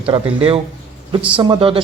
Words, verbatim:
क्षेत्रातील देव वृत्सम द्वादश